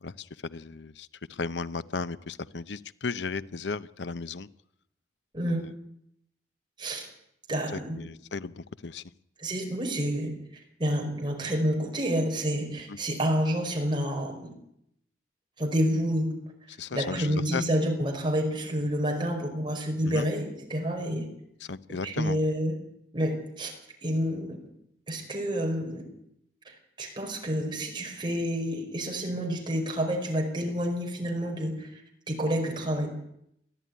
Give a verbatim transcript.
Voilà, si tu veux faire des si tu veux travailler moins le matin, mais plus l'après-midi, tu peux gérer tes heures vu que tu es à la maison. Mmh. C'est ça qui est c'est ça le bon côté aussi. C'est oui, c'est il y a un il y a un très bon côté, hein. C'est Mmh. c'est arrangeant si on a un rendez-vous C'est ça, si on a des choses à l'après-midi, faire. ça veut dire qu'on va travailler plus le le matin pour pouvoir se Mmh mh. libérer et cetera et Exact, et puis, exactement. heu, ouais et mmh, est-ce que, hem, tu penses que si tu fais essentiellement du télétravail, tu vas t'éloigner finalement de tes collègues de travail?